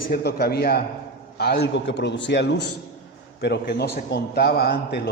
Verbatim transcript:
Es cierto que había algo que producía luz, pero que no se contaba antes.